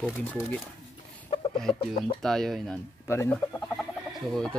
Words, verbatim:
Poging-pogi. Kahit yun tayo, inan pa rin. So ito